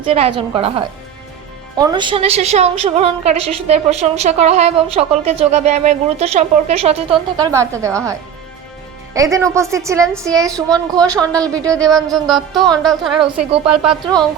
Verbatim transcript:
এর আয়োজন করা হয়। অনুষ্ঠানে শেষে অংশগ্রহণকারী শিশুদের প্রশংসা করা হয় এবং সকলকে যোগা ব্যায়ামের গুরুত্ব সম্পর্কে সচেতন থাকার বার্তা দেওয়া হয়। এদিন উপস্থিত ছিলেন সিআই সুমন ঘোষ, অন্ডাল বিডিও দেবাঞ্জন দত্ত, অন্ডাল থানার ওসি গোপাল পাত্র,